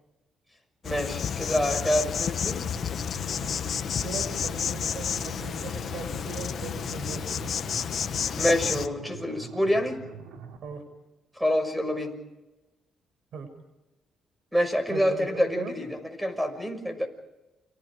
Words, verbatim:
ماشي كده كده ماشي. هو بتشوف السكور يعني؟ خلاص يلا بينا. ماشي اكيد دلوقتي هنبدأ جيم جديد، احنا كده كده متعادلين فيبدأ